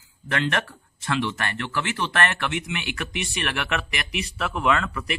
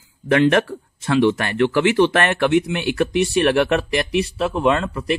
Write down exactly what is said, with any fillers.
दंडक छंद होता है। जो कवित होता है, कवित में इकतीस से लगाकर तैंतीस तक वर्ण प्रत्येक